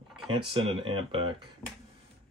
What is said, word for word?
Can't send an amp back